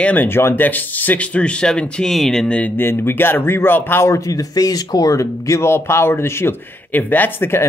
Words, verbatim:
damage on decks six through seventeen, and then, then we got to reroute power through the phase core to give all power to the shield. If that's the kind,